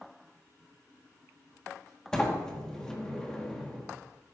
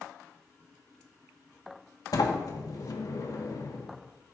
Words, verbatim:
(no speech)